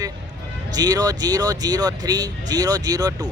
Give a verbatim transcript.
Zero zero zero three zero zero to.